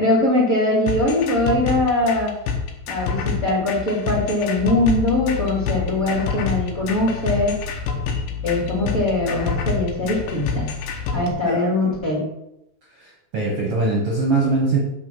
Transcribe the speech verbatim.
Creo que me quedo allí hoy, puedo ir a, a visitar cualquier parte del mundo, conocer lugares que nadie conoce. Es como que una experiencia distinta a estar en un hotel. Perfecto, bueno, entonces más o menos